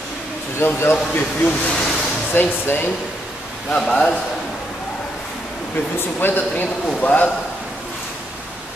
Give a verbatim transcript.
Fizemos ela com o perfil cem cem na base, o perfil cinquenta trinta curvado.